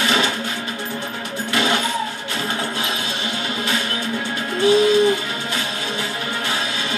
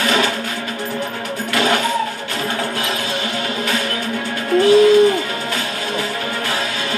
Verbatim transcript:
(no speech)